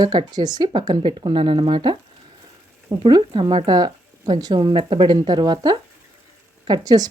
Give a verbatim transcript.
Cut చేసి పక్కన పెట్టుకున్నాను అన్నమాట. ఇప్పుడు టమాటా కొంచెం మెత్తబడిన తర్వాత కట్ చేసి